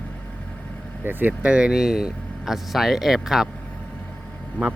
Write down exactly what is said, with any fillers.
แต่เสียเต้ยนี่อาศัยแอบขับมา